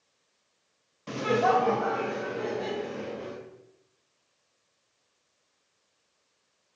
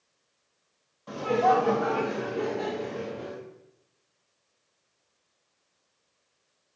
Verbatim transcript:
(no speech)